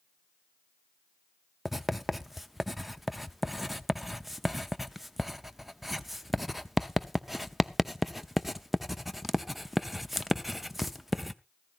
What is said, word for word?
(no speech)